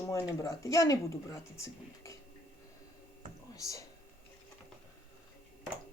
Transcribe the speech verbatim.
Можу не брати. Я не буду брати цибульки. Ось.